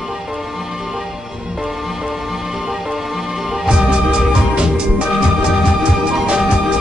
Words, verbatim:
(no speech)